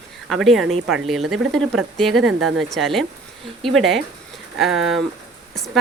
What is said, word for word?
അവിടെയാണ് ഈ പള്ളിയുള്ളത്. ഇവിടുത്തെ ഒരു പ്രത്യേകത എന്താണെന്ന് വെച്ചാൽ ഇവിടെ